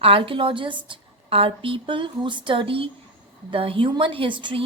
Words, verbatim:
Archaeologists are people who study the human history